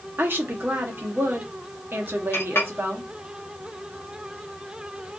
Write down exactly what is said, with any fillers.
"I should be glad if you would," answered Lady Isabel.